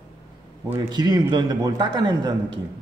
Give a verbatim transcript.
뭐 기름이 묻었는데 뭘 닦아낸다는 느낌.